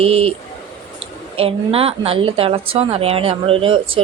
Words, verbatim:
ഈ എണ്ണ നല്ല തിളച്ചോന്നറിയാൻ വേണ്ടി നമ്മളൊരു